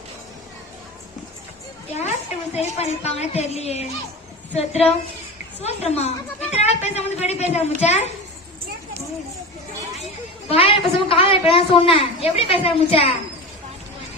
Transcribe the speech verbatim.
சரி பண்ணிருப்பாங்கன்னு தெரியலையே. சோத்ரம் சோத்ரமா இத்தனை பேசாம படி பேச ஆரம்பிச்சேன். வாயில பேசாம காலையில பேச சொன்னேன். எப்படி பேச ஆரம்பிச்ச?